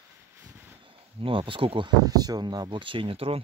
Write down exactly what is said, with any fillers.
Ну а поскольку все на блокчейне Tron,